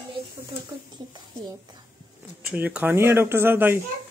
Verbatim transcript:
अच्छा, ये खानी है डॉक्टर साहब दवाई?